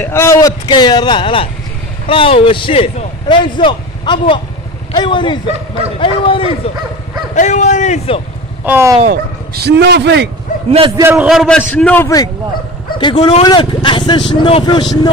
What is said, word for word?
راهو تكير راه راه راهو الشيء رينزو اقوى. ايوا رينزو ايوا رينزو ايوا رينزو. اوه شنوفي الناس ديال الغربه الشنوفي كيقولوا لك احسن شنوفي وشنوفي.